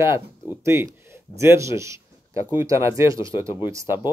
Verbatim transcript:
ты держишь какую-то надежду, что это будет с тобой,